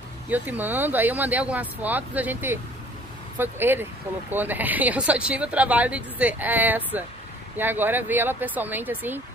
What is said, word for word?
E eu te mando, aí eu mandei algumas fotos, a gente... Foi, ele colocou, né? Eu só tive o trabalho de dizer, é essa. E agora ver ela pessoalmente assim...